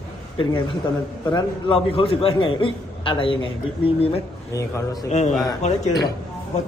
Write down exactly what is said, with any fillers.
เป็นไงบ้างตอนนั้นตอนนั้นเรามีความรู้สึกว่าไงเอ้ยอะไรยังไงมีมีไหมมีความรู้สึกว่าพอได้เจอแบบพอ